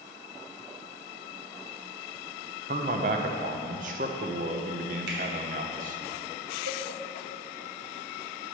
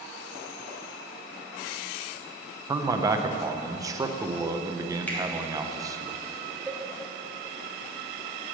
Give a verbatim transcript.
Turned my back upon them, struck the wood, and began paddling out to sea.